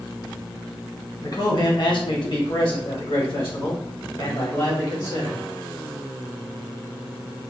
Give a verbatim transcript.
Nicole asked me to be present at the Great Festival, and I gladly consented.